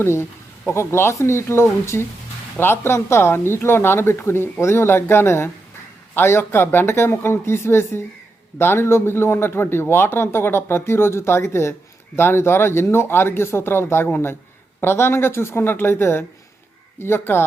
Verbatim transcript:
ఒక గ్లాసు నీటిలో ఉంచి రాత్రంతా నీటిలో నానబెట్టుకుని ఉదయం లెగ్గానే ఆ యొక్క బెండకాయ ముక్కలను తీసివేసి దానిలో మిగిలి ఉన్నటువంటి వాటర్ అంతా కూడా ప్రతిరోజు తాగితే దాని ద్వారా ఎన్నో ఆరోగ్య సూత్రాలు దాగి ఉన్నాయి. ప్రధానంగా చూసుకున్నట్లయితే ఈ యొక్క